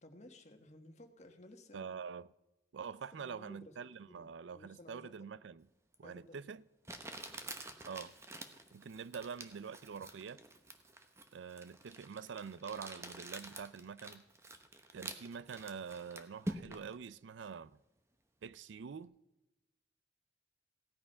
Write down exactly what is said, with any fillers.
طب ماشي، احنا بنفكر، احنا لسه يعني اه آه، فاحنا لو بنفكر بندرس هنتكلم الفكرة، آه، لو بص انا عايز هنستورد افهم، المكن عايز افهم. وهنتفق. اه ممكن نبدأ بقى من دلوقتي الورقيات. آه نتفق مثلا ندور على الموديلات بتاعة المكن. كان في مكنة نوعها حلو قوي اسمها اكس يو